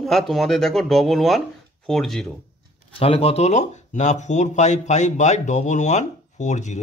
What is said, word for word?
হ্যাঁ তোমাদের দেখো ডবল ওয়ান ফোর জিরো, তাহলে কত হলো না four five five by double one four zero.